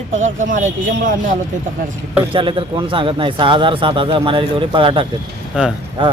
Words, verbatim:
पगार कमाला आहे त्याच्यामुळे आम्ही आलो ते तक्रार विचारले तर कोण सांगत नाही. सहा हजार सात हजार म्हणाले तेवढे पगार टाकतात.